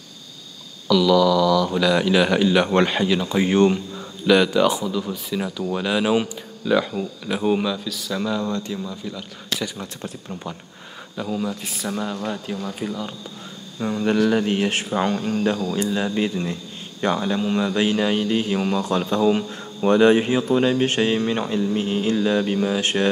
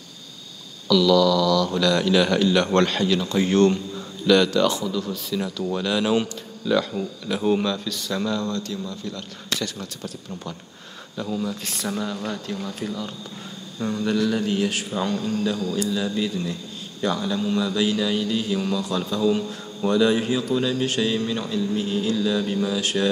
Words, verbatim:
الله لا إله إلا هو الحي القيوم لا تأخذه سنة ولا نوم له ما في السماوات وما في الأرض. Saya seperti perempuan. له ما في السماوات وما في الأرض من ذا الذي يشفع عنده إلا بإذنه يعلم ما بين أيديهم وما خلفهم ولا يحيطون بشيء من علمه إلا بما شاء